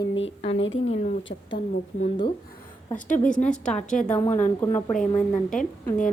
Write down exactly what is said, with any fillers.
అనేది నేను చెప్తాను ముందు. ఫస్ట్ బిజినెస్ స్టార్ట్ చేద్దాము అని అనుకున్నప్పుడు ఏమైందంటే, నేను